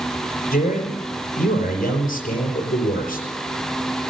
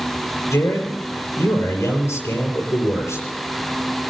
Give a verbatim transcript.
Joy, you are a young scamp of the worst.